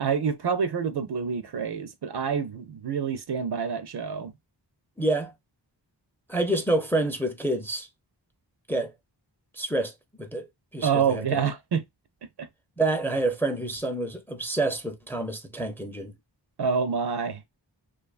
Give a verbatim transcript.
I, you've probably heard of the Bluey craze, but I really stand by that show. Yeah. I just know friends with kids get stressed with it. Just oh, yeah. That, and I had a friend whose son was obsessed with Thomas the Tank Engine. Oh, my.